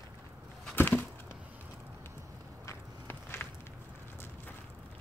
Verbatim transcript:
(no speech)